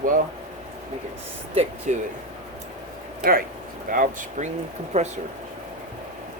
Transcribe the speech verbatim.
well, we can stick to it. Alright, valve spring compressor.